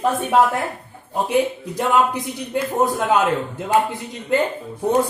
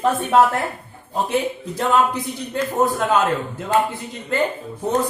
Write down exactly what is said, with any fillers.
बस ये बात है। ओके, कि जब आप किसी चीज पे फोर्स लगा रहे हो, जब आप किसी चीज पे फोर्स